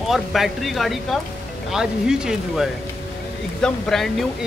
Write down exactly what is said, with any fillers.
और बैटरी गाड़ी का आज ही चेंज हुआ है, एकदम ब्रांड न्यू।